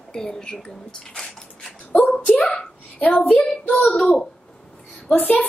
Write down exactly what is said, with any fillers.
Jogando. O quê? Eu ouvi tudo! Você